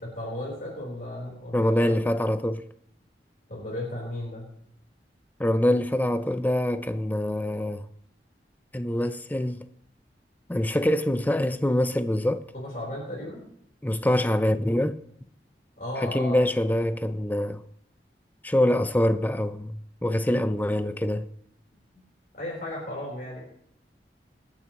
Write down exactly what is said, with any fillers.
اتطورت ولا ولا رمضان اللي فات على طول. طب قريتها مين ده؟ رمضان اللي فات على طول ده كان آه، الممثل، أنا مش فاكر اسمه اسم الممثل بالظبط. مصطفى شعبان تقريبا. مصطفى شعبان أيوة. اه حكيم اه. باشا ده كان آه، شغل آثار بقى و- وغسيل أموال وكده. اي حاجة حرام يعني.